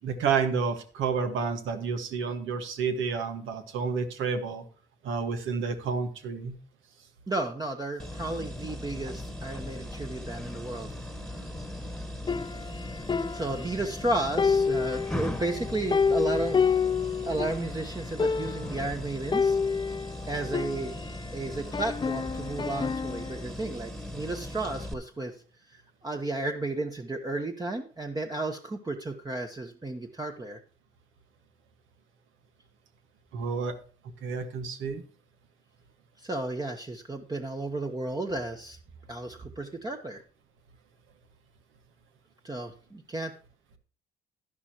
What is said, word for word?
the kind of cover bands that you see on your city and that's only treble uh, within the country. No, no, they're probably the biggest animated tribute band in the world. So Nita Strauss, uh, basically a lot of a lot of musicians end up using the Iron Maidens as a as a platform to move on to a bigger thing. Like Nita Strauss was with uh, the Iron Maidens in their early time, and then Alice Cooper took her as his main guitar player. Oh, okay, I can see. So yeah, she's go- been all over the world as Alice Cooper's guitar player. So you can't